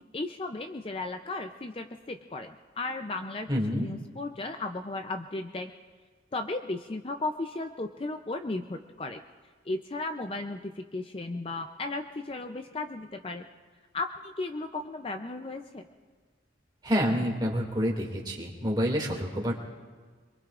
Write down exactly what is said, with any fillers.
এইসবে নিজের এলাকার ফিল্টারটা সেট করেন আর বাংলার হুম। কিছু নিউজ পোর্টাল আবহাওয়ার আপডেট দেয়। তবে বেশিরভাগ অফিসিয়াল তথ্যের উপর নির্ভর করে। এছাড়া মোবাইল নোটিফিকেশন বা অ্যালার্ট ফিচারও বেশ কাজে দিতে পারে। আপনি কি এগুলো কখনো ব্যবহার হয়েছে? হ্যাঁ, আমি ব্যবহার করে দেখেছি। মোবাইলে সতর্কবার্তা